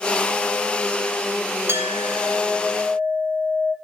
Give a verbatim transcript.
(no speech)